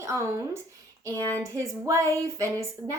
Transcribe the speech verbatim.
owned, and his wife and his